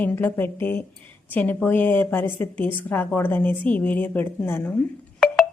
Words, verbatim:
ఇంట్లో పెట్టి చనిపోయే పరిస్థితి తీసుకురాకూడదనేసి ఈ వీడియో పెడుతున్నాను.